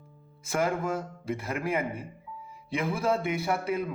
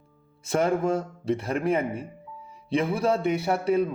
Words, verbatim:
सर्व विधर्मीयांनी यहुदा देशातील